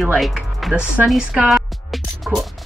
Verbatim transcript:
like the sunny sky. Cool.